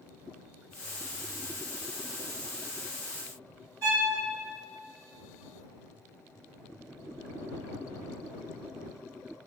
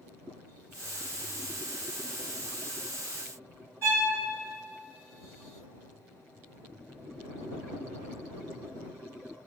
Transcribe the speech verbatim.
(no speech)